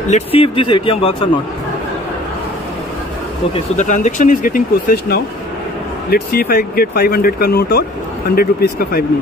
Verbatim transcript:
Let's see if this A T M works or not. Okay, so the transaction is getting processed now. Let's see if I get five hundred ka note or one hundred rupees ka five note.